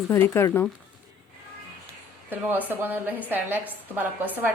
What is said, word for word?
घरी करणं. तर मग असं बनवलं हे सॅरलॅक्स. तुम्हाला कसं वाटतं